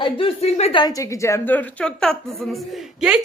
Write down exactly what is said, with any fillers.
Ay dur silmeden çekeceğim. Dur çok tatlısınız. Geç.